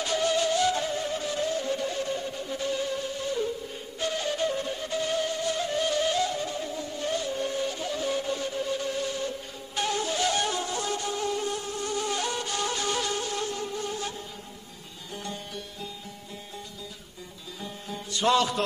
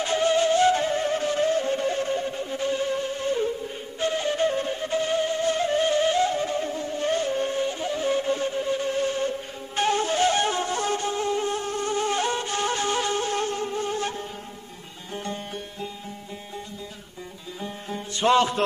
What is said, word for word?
Zocht